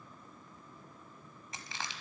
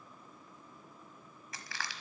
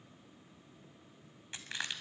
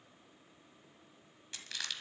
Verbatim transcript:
(no speech)